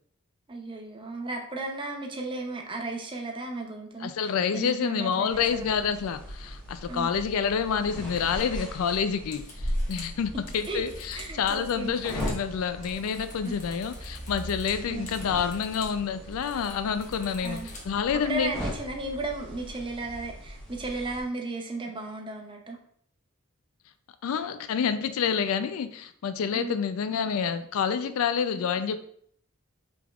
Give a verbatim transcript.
అయ్యయ్యో! మరప్పుడన్నా మీ చెల్లేమి ఆ రైజ్ చేయలేదా ఆమె గొంతుని? అసలు రైజ్ చేసింది. ఎందుకు అట్లా మామూలు రైజ్ చేసింది? గాదసల. అసలు హ్మ్. కాలేజికెళ్ళడమే మానేసింది. రాలేదిక కాలేజికి. నాకైతే చాలా సంతోషమేసిందసల. నేనైనా కొంచెం నయం. మా చెల్లయితే హ్మ్. ఇంకా దారుణంగా ఉందసలా అని అనుకున్నా ఆ! నేను. అప్పుడే రాలేదండి. అనిపిచ్చిందా నేను గూడా మీ చెల్లిలాగా అదే మీ చెల్లిలాగా మీరు జేసింటే బావుండు అన్నట్టు? ఆ! కానీ అనిపించలేదులే గానీ, మా చెల్లయితే హ్మ్. నిజంగానే కాలేజికి రాలేదు. జాయిన్ జెప్